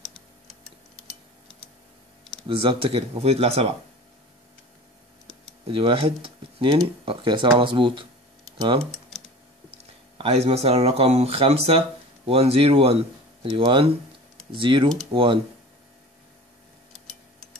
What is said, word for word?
بالظبط كده، المفروض يطلع سبعة. ادي واحد اتنين كده سبعة مظبوط تمام. عايز مثلا رقم خمسة وان زيرو وان، ادي وان زيرو وان